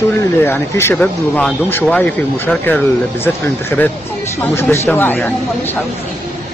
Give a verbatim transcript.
تقول يعني في شباب ما عندهمش وعي في المشاركه بالذات في الانتخابات ومش بيهتموا يعني هم مش عاوزين